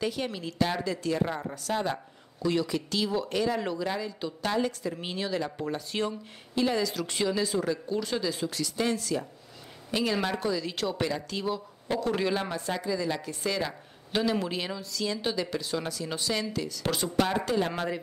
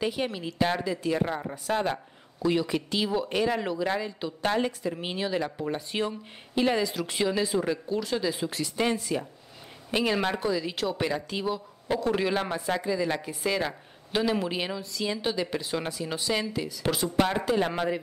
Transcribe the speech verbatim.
estrategia militar de tierra arrasada, cuyo objetivo era lograr el total exterminio de la población y la destrucción de sus recursos de subsistencia. En el marco de dicho operativo ocurrió la masacre de La Quesera, donde murieron cientos de personas inocentes. Por su parte, la madre